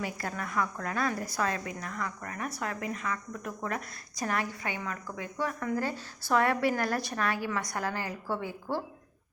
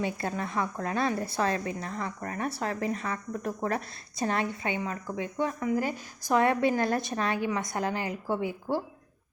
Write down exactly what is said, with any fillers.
ಮೇಕರ್ನ ಹಾಕ್ಕೊಳ್ಳೋಣ, ಅಂದರೆ ಸೋಯಾಬೀನ್ನ ಹಾಕ್ಕೊಳ್ಳೋಣ. ಸೋಯಾಬೀನ್ ಹಾಕಿಬಿಟ್ಟು ಕೂಡ ಚೆನ್ನಾಗಿ ಫ್ರೈ ಮಾಡ್ಕೋಬೇಕು, ಅಂದರೆ ಸೋಯಾಬೀನೆಲ್ಲ ಚೆನ್ನಾಗಿ ಮಸಾಲಾನ ಎಳ್ಕೋಬೇಕು.